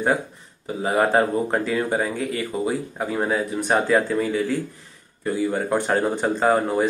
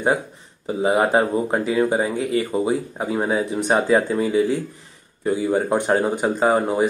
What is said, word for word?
तक, तो लगातार वो कंटिन्यू करेंगे। एक हो गई, अभी मैंने जिम से आते आते में ही ले ली, क्योंकि वर्कआउट साढ़े नौ तो चलता है और नौ बजे